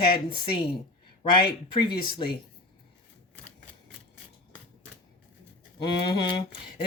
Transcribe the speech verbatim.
hadn't seen, right, previously. Mm-hmm.